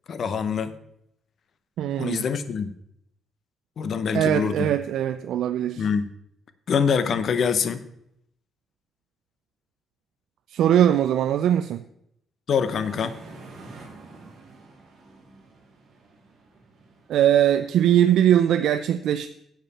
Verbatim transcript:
Karahanlı. Onu Hmm. izlemiş miydin? Oradan belki Evet, bulurdum. evet, evet olabilir. Hmm. Gönder kanka gelsin. Soruyorum o zaman, hazır mısın? Sor kanka. Ee, iki bin yirmi bir yılında gerçekleşti.